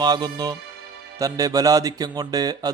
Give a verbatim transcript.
ആകുന്നു. തൻ്റെ ബലാധിക്യം കൊണ്ട്